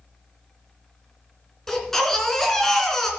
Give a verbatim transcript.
(no speech)